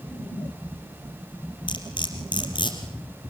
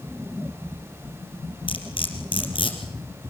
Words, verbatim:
(no speech)